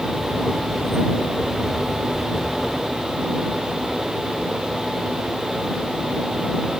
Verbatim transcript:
(no speech)